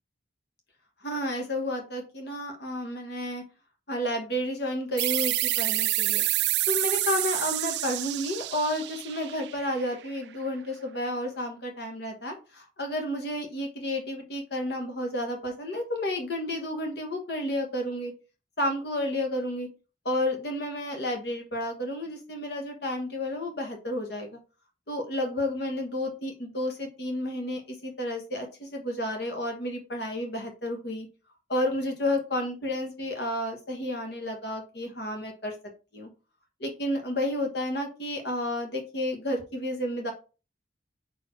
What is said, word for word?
हाँ, ऐसा हुआ था कि ना अ, मैंने अ, लाइब्रेरी जॉइन करी हुई थी पढ़ने के लिए। तो मैंने कहा मैं अब मैं पढ़ूँगी और जैसे मैं घर पर आ जाती हूँ एक दो घंटे सुबह और शाम का टाइम रहता है। अगर मुझे ये क्रिएटिविटी करना बहुत ज़्यादा पसंद है तो मैं एक घंटे दो घंटे वो कर लिया करूँगी, शाम को कर लिया करूँगी और दिन में मैं लाइब्रेरी पढ़ा करूँगी जिससे मेरा जो टाइम टेबल है वो बेहतर हो जाएगा। तो लगभग मैंने दो ती दो से तीन महीने इसी तरह से अच्छे से गुज़ारे और मेरी पढ़ाई भी बेहतर हुई और मुझे जो है कॉन्फिडेंस भी अ, सही आने लगा कि हाँ, मैं कर सकती हूँ। लेकिन वही होता है ना कि अ, देखिए घर की भी ज़िम्मेदारी